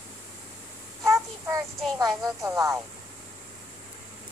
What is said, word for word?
Happy birthday, my look-alike.